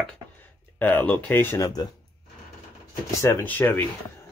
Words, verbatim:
uh, location of the fifty-seven Chevy